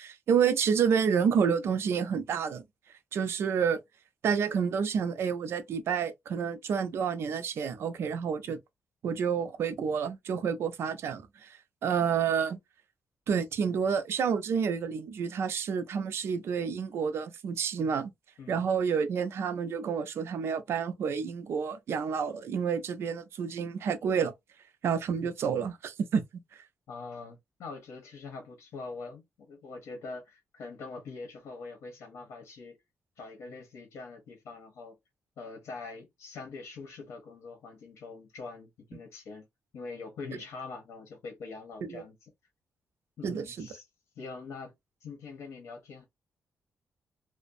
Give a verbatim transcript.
因为其实这边人口流动性也很大的，就是大家可能都是想着，哎，我在迪拜可能赚多少年的钱，OK，然后我就我就回国了，就回国发展了。呃，对，挺多的。像我之前有一个邻居，他是他们是一对英国的夫妻嘛，然后有一天他们就跟我说，他们要搬回英国养老了，因为这边的租金太贵了，然后他们就走了。哦，那我觉得其实还不错。我我我觉得可能等我毕业之后，我也会想办法去找一个类似于这样的地方，然后呃，在相对舒适的工作环境中赚一定的钱，因为有汇率差嘛，然后就回国养老这样子。是的，嗯，是的。行，那今天跟你聊天